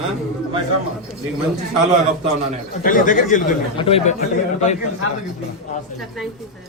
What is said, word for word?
నీకు మంచి సాల్వా కప్తా ఉన్నా నేను.